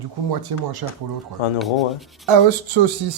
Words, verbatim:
Du coup, moitié moins cher pour l'autre. Un euro, ouais. Aoste saucisse.